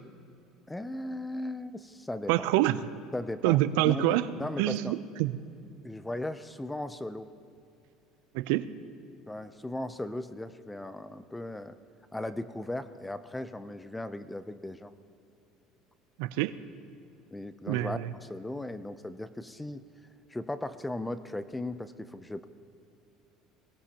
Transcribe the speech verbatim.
Euh, ça dépend. Pas trop? Ça dépend. Ça dépend de quoi? Non, mais parce que je voyage souvent en solo. OK. Ouais, souvent en solo, c'est-à-dire que je vais un, un peu euh, à la découverte et après, genre, je viens avec, avec des gens. OK. Mais, donc, mais... je vais aller en solo et donc ça veut dire que si je ne veux pas partir en mode trekking parce qu'il faut que je